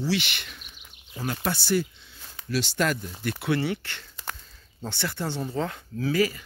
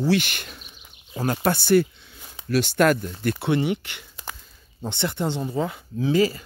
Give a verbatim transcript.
Oui, on a passé le stade des coniques dans certains endroits, mais